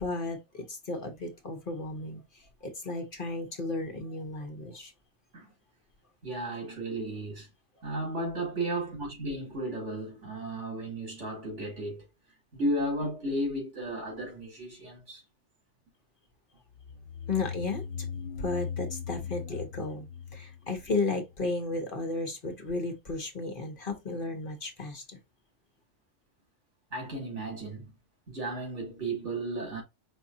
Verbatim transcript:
but it's still a bit overwhelming. It's like trying to learn a new language. Yeah, it really is. Uh, but the payoff must be incredible uh, when you start to get it. Do you ever play with uh, other musicians? Not yet, but that's definitely a goal. I feel like playing with others would really push me and help me learn much faster. I can imagine jamming with people. Uh,